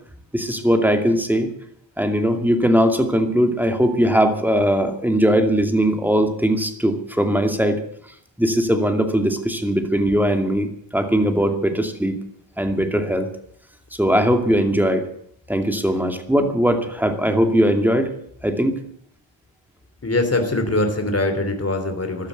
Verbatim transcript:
This is what I can say. And you know, you can also conclude. I hope you have uh, enjoyed listening all things too from my side. This is a wonderful discussion between you and me, talking about better sleep and better health. So I hope you enjoyed. Thank you so much. What what have I hope you enjoyed? I think. Yes, absolutely, you are saying right, and it was a very good